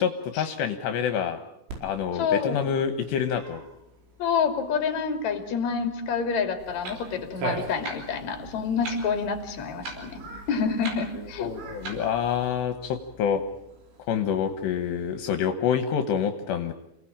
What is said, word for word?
ちょっと確かに食べれば、あの、ベトナそう、ム行けるなと。そう、ここでなんかいちまん円使うぐらいだったらあのホテル泊まりはい。たいなみたいな、そんな思考になってしまいましたね。うわー、ちょっと、今度僕、そう、旅行行こうと思ってたんで、